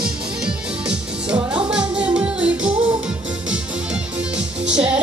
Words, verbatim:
Вчора в мене милий був.